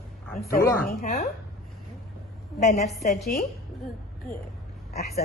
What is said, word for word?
عن صوتي ها بنفسجي. أحسن.